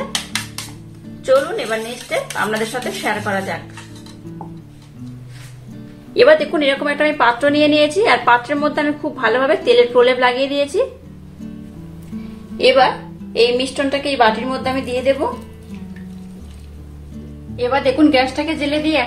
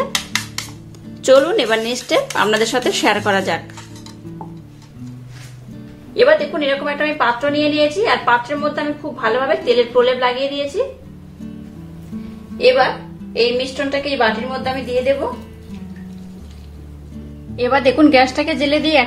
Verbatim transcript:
চলুন এবার next step আপনাদের সাথে শেয়ার করা যাক। এবার দেখুন এরকম একটা আমি পাত্র নিয়ে নিয়েছি, আর পাত্রের মধ্যে আমি খুব ভালোভাবে তেলের প্রলেপ লাগিয়ে দিয়েছি। এবার এই মিশ্রণটাকে এই বাটির মধ্যে আমি দিয়ে দেব। এবার দেখুন গ্যাসটাকে জেলে দিয়ে